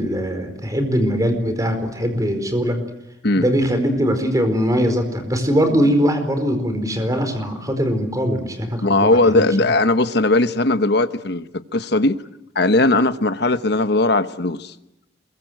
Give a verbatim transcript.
ال تحب المجال بتاعك وتحب شغلك، ده إمم. بيخلّيك تبقى فيه تبقى مميز أكتر، بس برضه إيه الواحد برضه يكون بيشغّال عشان خاطر المقابل مش هيضحك ما على هو واحد ده مش ده أنا بُص أنا بقى لي سَنة دلوقتي في ال في القصة دي، حاليًا أنا في مرحلة اللي أنا بادوّر على الفلوس.